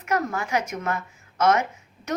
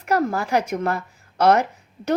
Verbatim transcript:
का माथा चूमा और